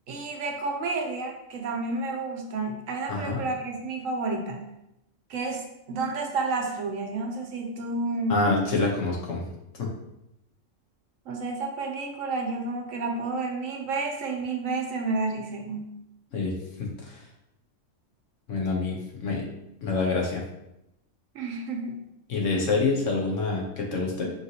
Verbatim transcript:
Y de comedia, que también me gustan, hay una Ajá. película que es mi favorita, que es ¿Dónde están las rubias? Yo no sé si tú... Ah, sí la conozco. O sea, esa película yo como que la puedo ver mil veces y mil veces me da risa. Sí. Bueno, a mí me, me da gracia. ¿Y de series alguna que te guste?